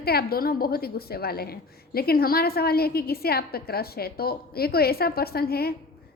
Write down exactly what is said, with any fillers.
आप दोनों बहुत ही गुस्से वाले हैं, लेकिन हमारा सवाल ये है कि किसे आप पे क्रश है। तो ये कोई ऐसा पर्सन है